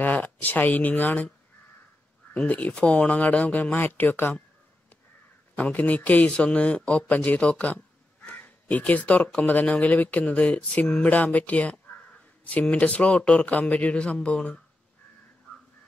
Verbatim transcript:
Shining ആണ്. ഈ ഫോണങ്ങടെ നമുക്ക് മാറ്റി വെക്കാം. നമുക്കിന്ന് ഈ കേസ് ഒന്ന് ഓപ്പൺ ചെയ്ത് നോക്കാം. ഈ കേസ് തുറക്കുമ്പോ തന്നെ നമുക്ക് ലഭിക്കുന്നത് സിം ഇടാൻ പറ്റിയ സിമ്മിന്റെ സ്ലോട്ട് തുറക്കാൻ പറ്റിയ ഒരു സംഭവമാണ്.